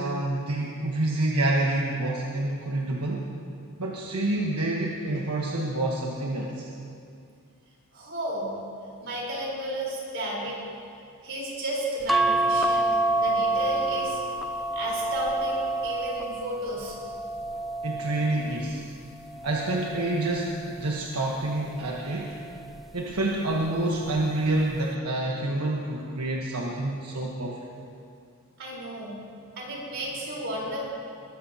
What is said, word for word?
Um, the Uffizi Gallery was incredible, but seeing David in person was something else. Oh, Michelangelo's David. He's just magnificent. The detail is astounding even in photos. It really is. I spent ages just staring at it. It felt almost unreal that a human could create something so perfect. I know. And it makes you wonder